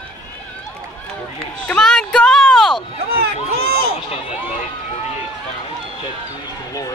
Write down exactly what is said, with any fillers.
Come on, goal! Come on, goal!